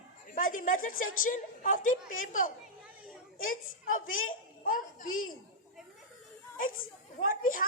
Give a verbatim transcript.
by the method section of the paper. It's a way of being. It's what we have.